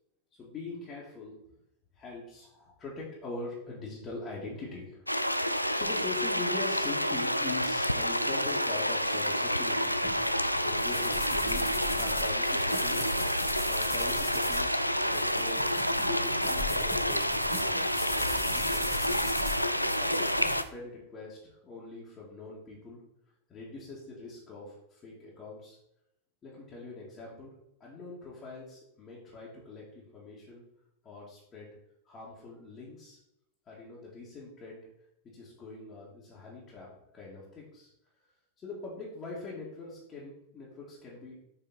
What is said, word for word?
So being careful helps protect our uh, digital identity. So the social media safety is an important part of cybersecurity. We integrate uh, privacy settings, uh, privacy settings, control notifications and access. Accepting friend request only from known people reduces the risk of fake accounts. Let me tell you an example. Unknown profiles may try to collect information or spread harmful links. Or you know the recent trend which is going on is a honey trap kind of things. So the public Wi-Fi networks can networks can be